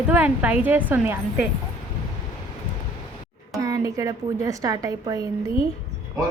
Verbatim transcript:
And try చేస్తుంది అంతే. And ఇక్కడ పూజ స్టార్ట్ అయిపోయింది.